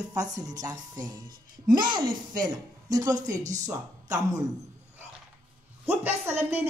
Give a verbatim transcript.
lefatshe le tla fela mme le fela le tlo fediswa ka mollo go pesa le mene